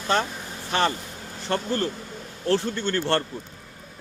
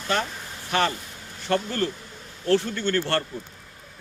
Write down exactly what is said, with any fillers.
পাতা ছাল সবগুলো ঔষধি গুণে ভরপুর।